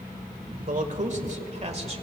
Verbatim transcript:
The Lacoste passes